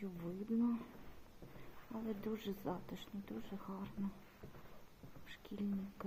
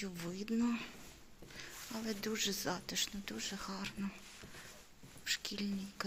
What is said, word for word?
Видно, але дуже затишно, дуже гарно в шкільній